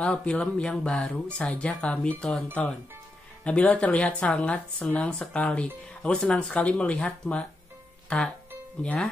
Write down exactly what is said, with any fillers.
film yang baru saja kami tonton. Nabila terlihat sangat senang sekali. Aku senang sekali melihat matanya